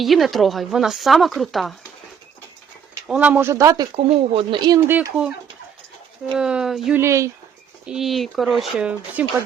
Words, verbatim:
Її не трогай, вона сама крута. Вона може дати кому угодно. Індику, е, юлей і, коротше, всім